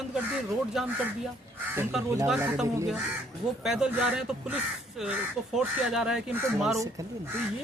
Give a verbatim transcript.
बंद कर दिए, रोड जाम कर दिया, उनका रोजगार खत्म हो गया। वो पैदल जा रहे हैं तो पुलिस को फोर्स किया जा रहा है कि इनको मारो। तो ये